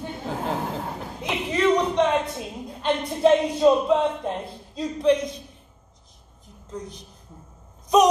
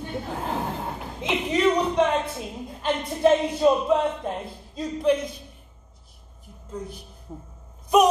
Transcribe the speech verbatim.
If you were thirteen and today's your birthday, you'd be... you'd be...